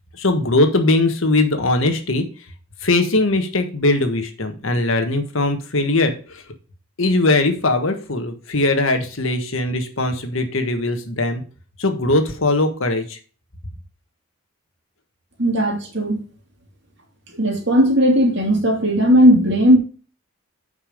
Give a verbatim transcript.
So growth begins with honesty, facing mistake build wisdom, and learning from failure is very powerful. Fear hides lesson, responsibility reveals them. So growth follow courage. That's true. Responsibility brings the freedom and blame